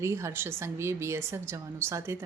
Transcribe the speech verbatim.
હર્ષ સંઘવીએ BSF જવાનો સાથે